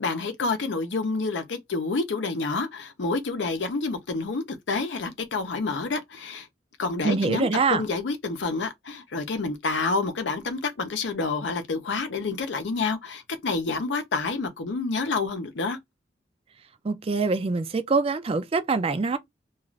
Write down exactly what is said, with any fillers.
Bạn hãy coi cái nội dung như là cái chuỗi chủ đề nhỏ, mỗi chủ đề gắn với một tình huống thực tế hay là cái câu hỏi mở đó. Còn để Mình cho hiểu nhóm rồi tập đó. trung giải quyết từng phần á, rồi cái mình tạo một cái bảng tóm tắt bằng cái sơ đồ hoặc là từ khóa để liên kết lại với nhau. Cách này giảm quá tải mà cũng nhớ lâu hơn được đó. OK, vậy thì mình sẽ cố gắng thử cái cách mà bạn nói.